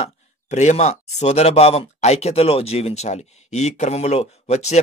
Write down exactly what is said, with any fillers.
ప్రేమ, సోదరభావం, ఐక్యతలో జీవించాలి. ఈ క్రమంలో వచ్చే